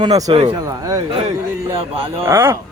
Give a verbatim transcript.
কেমন আছো? আলহামদুলিল্লাহ ভালো।